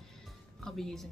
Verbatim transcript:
I'll be using